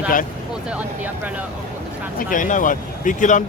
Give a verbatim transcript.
Okay. Also under the umbrella of what the trans. Okay, no worries. Because I'm